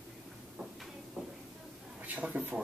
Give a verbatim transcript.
What you looking for?